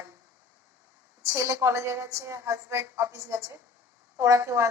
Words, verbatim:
ছেলে কলেজে গেছে, হাজব্যান্ড অফিস গেছে, তো ওরা কেউ